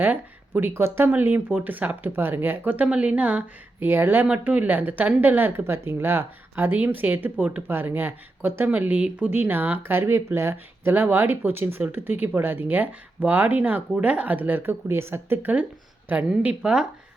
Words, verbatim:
இப்படி கொத்தமல்லியும் போட்டு சாப்பிட்டு பாருங்கள். கொத்தமல்லினா இலை மட்டும் இல்லை, அந்த தண்டெல்லாம் இருக்குது பார்த்தீங்களா, அதையும் சேர்த்து போட்டு பாருங்கள். கொத்தமல்லி, புதினா, கருவேப்பிலை இதெல்லாம் வாடி போச்சுன்னு சொல்லிட்டு தூக்கி போடாதீங்க. வாடினா கூட அதில் இருக்கக்கூடிய சத்துக்கள் கண்டிப்பாக